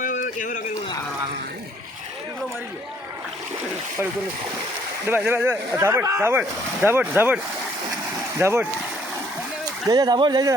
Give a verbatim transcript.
ઝાપડ ઝાપડ ઝાપડ ઝાપડ ઝાપડ જય જય ઝાપડ જય જય